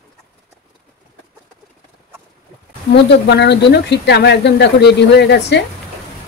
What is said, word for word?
মোদক বানানোর জন্য ক্ষীরটা আমার একদম দেখো রেডি হয়ে গেছে।